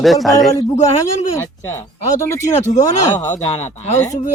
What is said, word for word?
बे साले वाली बुगा है जन बे। अच्छा आओ तुम तो चीना थुगो ना। हां हां जाना था।